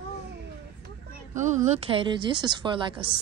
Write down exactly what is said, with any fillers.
Oh, look, Kater, this is for like a